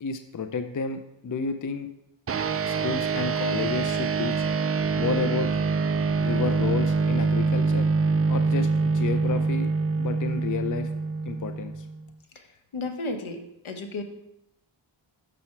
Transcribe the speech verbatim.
is protect them. Do you think schools and colleges should teach more about river roles in agriculture, or just geography but in real life importance? Definitely, educate